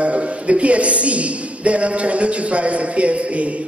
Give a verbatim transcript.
Uh, the P F C then after notifies the P F A